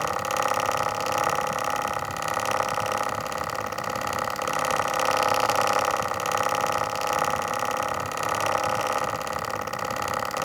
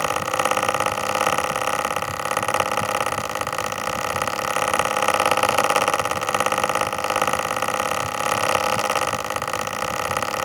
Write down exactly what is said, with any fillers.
(no speech)